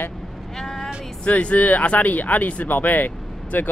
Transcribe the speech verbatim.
这里是阿莎莉，阿里斯宝贝。